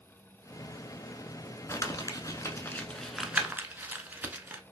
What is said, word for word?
(no speech)